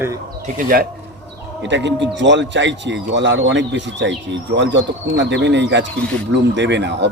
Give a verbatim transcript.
থেকে যায়। এটা কিন্তু জল চাইছে, জল আরও অনেক বেশি চাইছে। জল যতক্ষণ না দেবেন এই গাছ কিন্তু ব্লুম দেবে না।